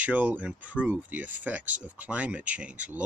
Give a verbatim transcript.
show and prove the effects of climate change